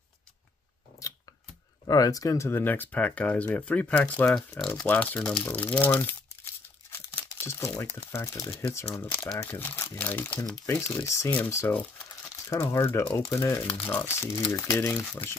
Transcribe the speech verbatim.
Alright, let's get into the next pack, guys. We have three packs left out of blaster number one. Just don't like the fact that the hits are on the back of, yeah, you can basically see them, so it's kind of hard to open it and not see who you're getting unless